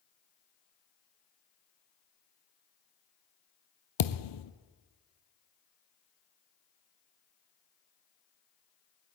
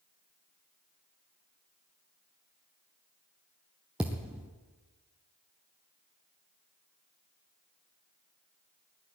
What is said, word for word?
(no speech)